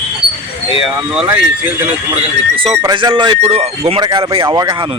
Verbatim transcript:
అందువల్ల ఈ సీజన్ గుమ్మడికాయలు. సో ప్రజల్లో ఇప్పుడు గుమ్మడికాయలపై అవగాహన